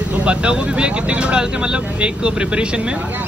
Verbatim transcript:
तो पत्ता गोभी भी कितने किलो डालते हैं मतलब एक प्रिपरेशन में?